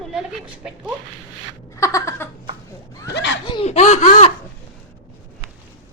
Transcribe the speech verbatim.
Lalagay ko sa pet ko.